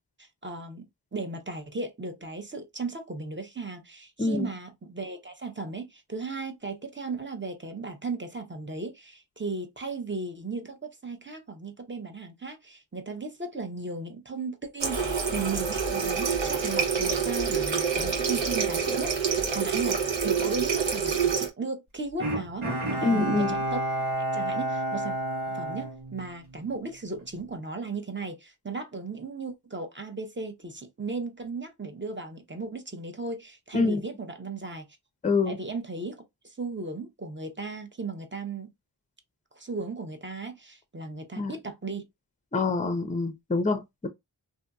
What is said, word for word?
ờm, để mà cải thiện được cái sự chăm sóc của mình đối với khách hàng. Khi Ừm. mà về cái sản phẩm ấy, thứ hai, cái tiếp theo nữa là về cái bản thân cái sản phẩm đấy, thì thay vì như các website khác hoặc như các bên bán hàng khác, người ta viết rất là nhiều những thông tin, nhiều những cái chọn lọc làm sao để mà có những cái thông tin giá trị nhất, hoặc là như là mình có những cái phần đưa keyword vào á, hoặc là Ừm, những cái ừm. trọng tâm chẳng hạn nhá, một sản phẩm nhá, mà cái mục đích sử dụng chính của nó là như thế này, nó đáp ứng những nhu cầu A, B, C thì chị nên cân nhắc để đưa vào những cái mục đích chính đấy thôi, thay vì Ừm. viết một đoạn văn dài. Tại Ừ. vì em thấy có xu hướng của người ta khi mà người ta xu hướng của người ta ấy, là người ta À. ít đọc đi. Ờ, ờ, ờ, đúng rồi.